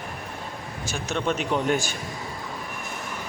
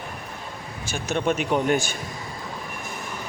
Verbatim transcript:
Chhatrapati college